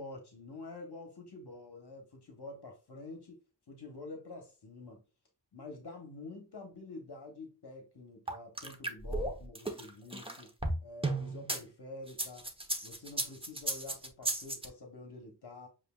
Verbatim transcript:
esporte, não é igual ao futebol, né? Futebol é para frente, futebol é para cima. Mas dá muita habilidade técnica, tempo de bola, como você disse, é, visão periférica. Você não precisa olhar para o parceiro para saber onde ele está.